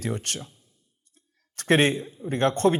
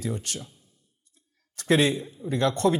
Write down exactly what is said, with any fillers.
되었죠. 특별히 우리가 코비드